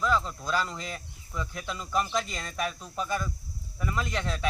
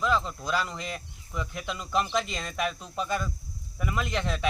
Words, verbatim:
બરાબર ઢોરાનું છે કોઈ ખેતરનું કામ કરજે અને તારે તું પગાર તને મળી જશે.